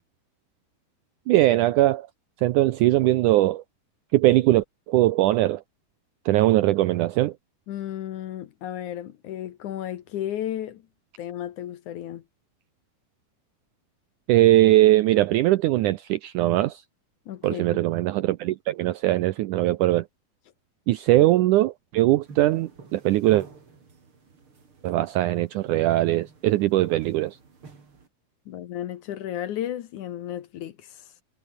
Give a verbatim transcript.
Bien, acá sentado en el sillón viendo qué película puedo poner. ¿Tenés una recomendación? Mm, a ver, eh, ¿cómo de qué tema te gustaría? Eh, mira, primero tengo un Netflix nomás, Ok. por si me recomiendas otra película que no sea de Netflix, no la voy a poder ver. Y segundo, me gustan las películas basadas en hechos reales, ese tipo de películas. Basada en hechos reales y en Netflix.